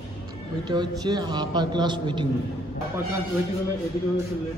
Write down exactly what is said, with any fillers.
ওইটা হচ্ছে upper class waiting room. Upper class waiting রুমে এদিকে হচ্ছে